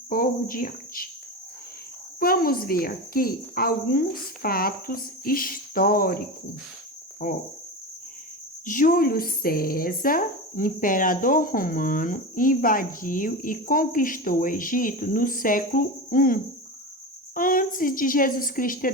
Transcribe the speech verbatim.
por diante. Vamos ver aqui alguns fatos históricos. Ó, Júlio César, imperador romano, invadiu e conquistou o Egito no século I, antes de Jesus Cristo ter